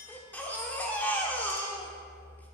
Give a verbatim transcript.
(no speech)